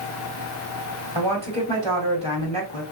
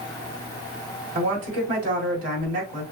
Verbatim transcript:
I want to give my daughter a diamond necklace.